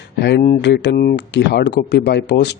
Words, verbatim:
hand written की hard copy by post